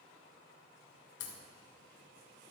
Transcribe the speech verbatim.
(no speech)